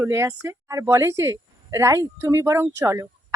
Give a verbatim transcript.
চলে আসে আর বলে যে রাই তুমি বরং চলো